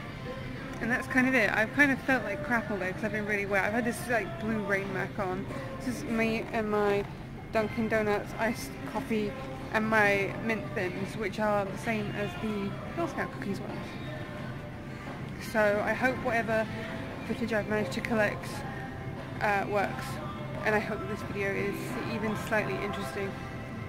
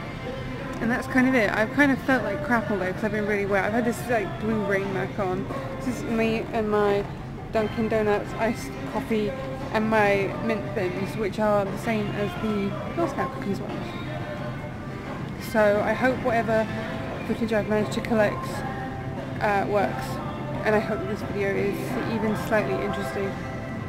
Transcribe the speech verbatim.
And that's kind of it. I've kind of felt like crap all day because I've been really wet. I've had this like blue rain mac on. This is me and my Dunkin' Donuts iced coffee and my mint thins, which are the same as the Girl Scout cookies one. So I hope whatever footage I've managed to collect uh, works, and I hope this video is even slightly interesting.